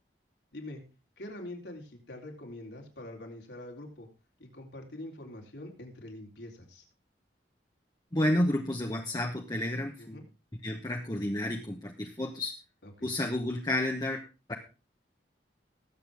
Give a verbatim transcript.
Dime, ¿qué herramienta digital recomiendas para organizar al grupo y compartir información entre limpiezas? Bueno, grupos de WhatsApp o Telegram funcionan Ujú, muy bien para coordinar y compartir fotos. ok. Usa Google Calendar para